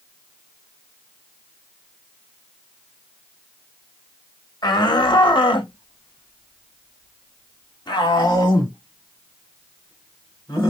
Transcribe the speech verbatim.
Ah! Ow!